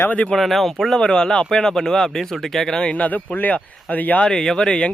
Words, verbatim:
ரேவதி போனானே அவன் புள்ள வருவாள் அப்போ என்ன பண்ணுவ அப்படின்னு சொல்லிட்டு கேட்குறாங்க. என்னது புள்ளையா, அது யார் எவர் எங்க